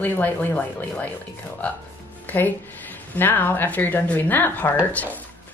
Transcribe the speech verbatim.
lightly, lightly, lightly go up, okay? Now, after you're done doing that part,